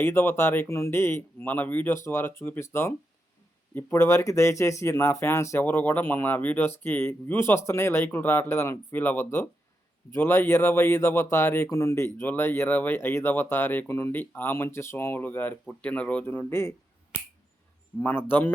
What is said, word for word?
ఐదవ తారీఖు నుండి మన వీడియోస్ ద్వారా చూపిస్తాం. ఇప్పటి వరకు దయచేసి నా ఫ్యాన్స్ ఎవరు కూడా మన వీడియోస్కి వ్యూస్ వస్తున్నాయి, లైకులు రావట్లేదు అని ఫీల్ అవ్వద్దు. జూలై ఇరవై ఐదవ తారీఖు నుండి జూలై ఇరవై ఐదవ తారీఖు నుండి ఆమంచి సోములు గారి పుట్టినరోజు నుండి మన దమ్మి